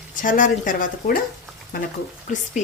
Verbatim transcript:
చల్లారిన తర్వాత కూడా మనకు క్రిస్పీ